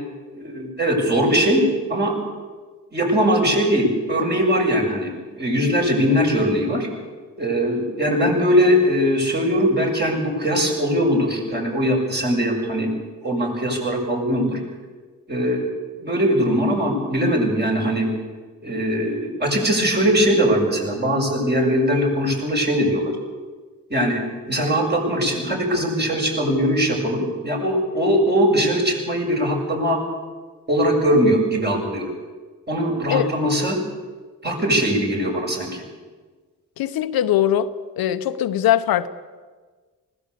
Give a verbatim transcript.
Evet, zor bir şey ama yapılamaz bir şey değil. Örneği var yani hani. E, yüzlerce, binlerce örneği var. E, Yani ben böyle e, söylüyorum. Belki hani bu kıyas oluyor mudur? Yani o yaptı sen de yap. Hani oradan kıyas olarak alınıyor mudur? E, Böyle bir durum var ama bilemedim yani hani e, açıkçası şöyle bir şey de var mesela. Bazı diğer velilerle konuştuğumda şey de diyorlar. Yani mesela rahatlatmak için hadi kızım dışarı çıkalım, yürüyüş yapalım. Ya o, o, o dışarı çıkmayı bir rahatlama olarak görmüyor gibi algılıyorum. Onun Evet. rahatlaması farklı bir şey gibi geliyor bana sanki. Kesinlikle doğru. Eee, çok da güzel fark